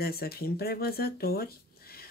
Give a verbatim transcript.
Să fim prevăzători.